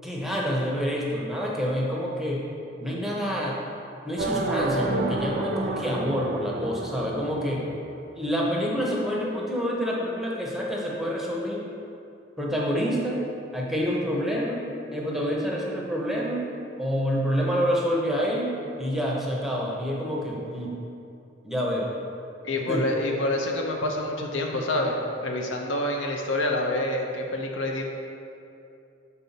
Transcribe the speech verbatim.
Qué ganas de ver esto, nada que ver, como que no hay nada, no hay sustancia, como que ya no hay como que amor por la cosa, ¿sabes? Como que la película se puede, últimamente la película que saca se puede resumir, protagonista, aquí hay un problema, el protagonista resuelve el problema, o el problema lo resuelve a él, y ya, se acaba, y es como que, mm, ya veo. Y por, e- y por eso que me paso mucho tiempo, ¿sabes? Revisando en la historia a la vez qué película hay